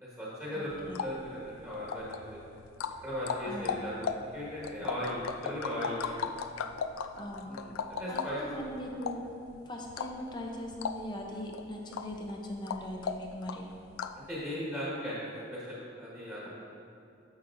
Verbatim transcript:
అంటే స్వచ్ఛంగా దొరుకుతుంది కదండీ ఆయిల్ వచ్చింది. అక్కడ వాళ్ళు చేసేది దాంట్లో ఇంకేంటంటే ఆయిల్ పిల్లలకి ఆయిల్ అవును. అంటే అయితే స్పైస్ మరి మీకు ఫస్ట్ టైమ్ ట్రై చేసింది అది నచ్చింది, ఇది నచ్చిందంట అయితే మీకు మరి? అంటే దేనికి దానికే అండి స్పెషల్ అది అది.